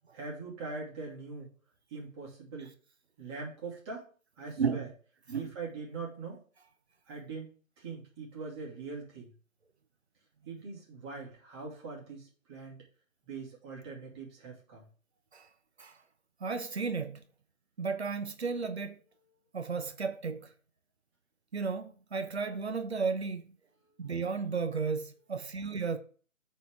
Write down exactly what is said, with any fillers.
Have you tried the new impossible lamb kofta? I swear, if I did not know, I didn't think it was a real thing. It is wild how far these plant based alternatives have come. I've seen it, but I'm still a bit of a skeptic. You know, I tried one of the early Beyond Burgers a few years.